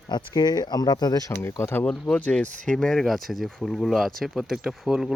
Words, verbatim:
আজকে আমরা আপনাদের সঙ্গে কথা বলবো যে সিমের গাছে যে ফুলগুলো আছে প্রত্যেকটা ফুলগুলো